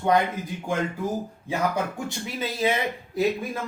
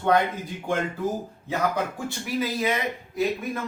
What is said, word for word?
square is equal to, यहां पर कुछ भी नहीं है, एक भी नंबर